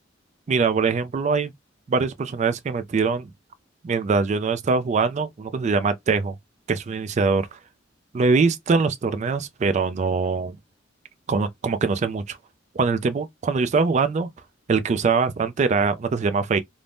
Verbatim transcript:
Mira, por ejemplo, hay varios personajes que metieron mientras yo no estaba jugando, uno que se llama Tejo, que es un iniciador. Lo he visto en los torneos, pero no, como, como que no sé mucho. Cuando el tiempo, cuando yo estaba jugando, el que usaba bastante era uno que se llama Fake.